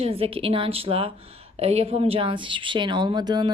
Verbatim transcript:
İçinizdeki inançla yapamayacağınız hiçbir şeyin olmadığını,